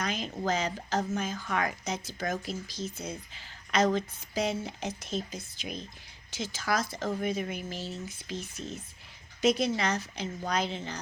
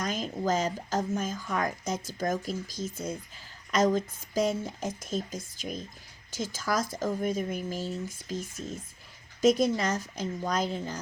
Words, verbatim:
giant web of my heart that's broken pieces, I would spin a tapestry to toss over the remaining species, big enough and wide enough